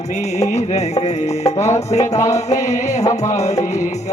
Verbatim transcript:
में रह गए, बात में हमारी